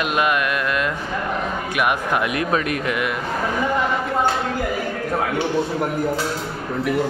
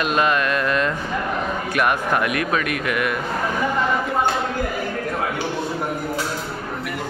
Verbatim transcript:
अल्लाह है, क्लास खाली पड़ी है।